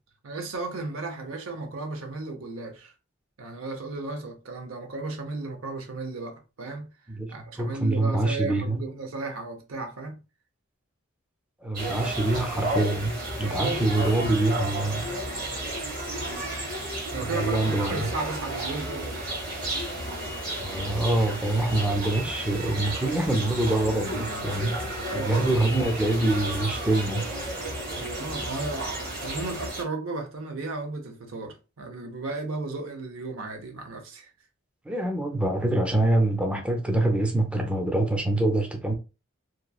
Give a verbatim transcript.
انا لسه واكل امبارح يا باشا مكرونه بشاميل وجلاش. يعني ولا تقول لي دلوقتي ولا الكلام ده، مكرونه بشاميل مكرونه بشاميل بقى فاهم. يعني بشاميل اللي هو بقى متعشي سايح بيها. وجبنه سايحه وبتاع فاهم. أنا متعشي بيها حرفيا، متعشي ومتغاظي بيها والله. لو كده والله فاتحين لحد ده- الساعه تسعة بالليل. اه فاهم، احنا ما عندناش المفروض اللي احنا بنعمله ده غلط، بس يعني الواحد هم هتلاقيه بيشتمنا. اه انا عموما اكتر وجبه بهتم بيها وجبه الفطار، يعني بقى بقى بزق اليوم عادي مع نفسي. هي أهم وجبة على فكرة، عشان هي أنت محتاج تدخل جسمك كربوهيدرات عشان تقدر تكمل.